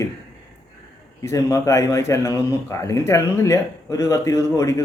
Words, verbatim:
ഈ സിനിമ കാര്യമായി ചലനങ്ങളൊന്നും അല്ലെങ്കിൽ ചലനമൊന്നുമില്ല, ഒരു പത്തിരുപത് കോടിക്ക്